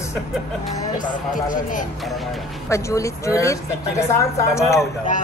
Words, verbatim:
Para maalala. Pajulit-julit. Taga saan? Saan?